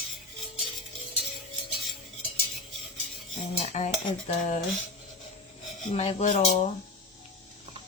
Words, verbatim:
And I the my little